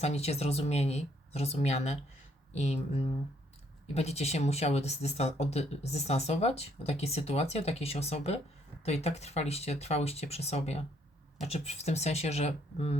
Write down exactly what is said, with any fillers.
zostaniecie zrozumieni, zrozumiane i, i będziecie się musiały zdystansować od takiej sytuacji, od jakiejś osoby, to i tak trwaliście, trwałyście przy sobie. Znaczy w tym sensie, że